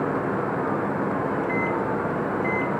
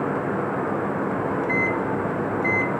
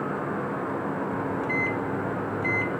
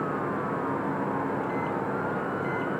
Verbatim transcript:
(no speech)